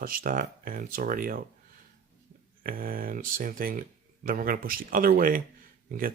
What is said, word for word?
touch that, and it's already out. And same thing, then we're going to push the other way and get